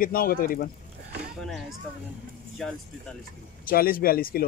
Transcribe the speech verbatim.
कितना होगा तकरीबन? तकरीबन है इसका वजन चालीस पैंतालीस किलो चालीस बयालीस किलो